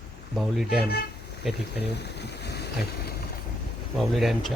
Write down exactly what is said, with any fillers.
बाहुली डॅम या ठिकाणी आहे. बाहुली डॅमच्या